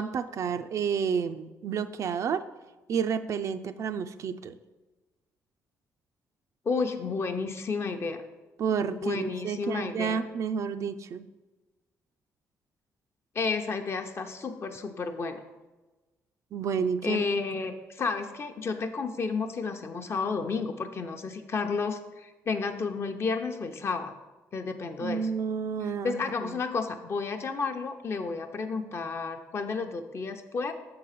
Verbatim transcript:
empacar eh, bloqueador y repelente para mosquitos. Uy, buenísima idea. Porque no sé qué haya, mejor dicho. Esa idea está súper, súper buena. Bueno, ¿y qué? Eh, ¿sabes qué? Yo te confirmo si lo hacemos sábado o domingo, porque no sé si Carlos tenga turno el viernes o el sábado. Entonces dependo de eso. No. Entonces hagamos una cosa, voy a llamarlo, le voy a preguntar cuál de los dos días puede